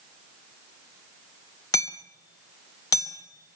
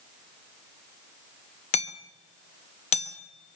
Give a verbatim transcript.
(no speech)